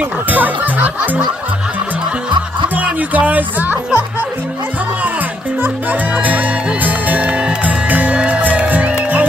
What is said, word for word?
Come on, you guys. Come on.